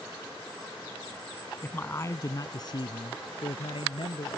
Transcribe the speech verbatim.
If my eyes did not deceive me, there is not a member